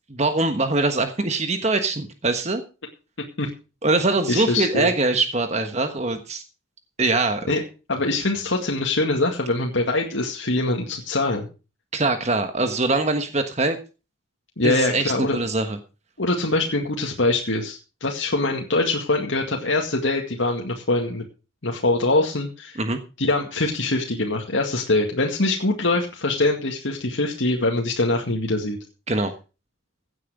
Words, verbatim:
warum machen wir das einfach nicht wie die Deutschen, weißt du? Und das hat uns Ich so viel verstehe. Ärger erspart einfach und ja, Nee, aber ich finde es trotzdem eine schöne Sache, wenn man bereit ist, für jemanden zu zahlen. klar, klar. Also solange man nicht übertreibt, Ja, ist es ja, echt klar. eine coole Oder, Sache. oder zum Beispiel ein gutes Beispiel ist, was ich von meinen deutschen Freunden gehört habe, erste Date, die waren mit einer Freundin, mit einer Frau draußen, Mhm. die haben fünfzig fünfzig gemacht, erstes Date. Wenn es nicht gut läuft, verständlich fünfzig fünfzig, weil man sich danach nie wieder sieht. Genau.